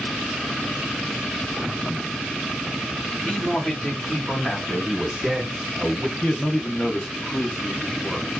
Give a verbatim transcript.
He wanted to keep them after he was dead. Oh, he has not even noticed proof that he was.